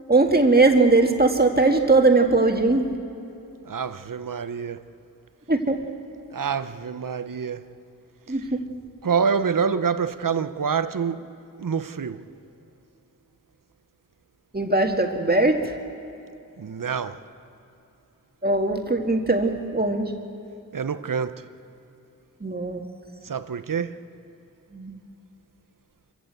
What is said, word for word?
Ontem mesmo um deles passou a tarde toda me aplaudindo. Ave Maria. Ave Maria. Qual é o melhor lugar para ficar num quarto no frio? Embaixo da coberta? Não. Ou, então, onde? É no canto. Nossa. Sabe por quê?